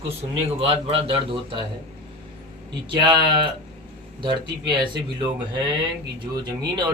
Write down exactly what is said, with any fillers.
को सुनने के बाद बड़ा दर्द होता है कि क्या धरती पे ऐसे भी लोग हैं कि जो जमीन और